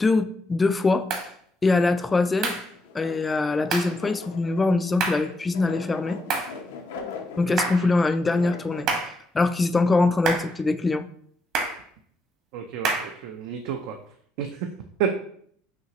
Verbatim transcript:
deux, deux fois. Et à la troisième, et à la deuxième fois, ils sont venus nous voir en disant que la cuisine allait fermer. Donc, est-ce qu'on voulait une dernière tournée? Alors qu'ils étaient encore en train d'accepter des clients. Ok, ouais, mytho, quoi.